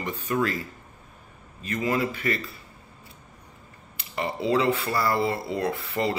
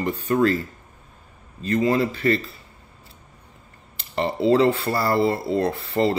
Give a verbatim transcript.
Number three, you want to pick an autoflower or a photo.